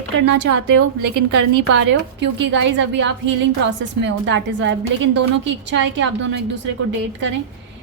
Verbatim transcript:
करना चाहते हो लेकिन कर नहीं पा रहे हो क्योंकि गाइज अभी आप हीलिंग प्रोसेस में हो, दैट इज़ वाई। लेकिन दोनों की इच्छा है कि आप दोनों एक दूसरे को डेट करें,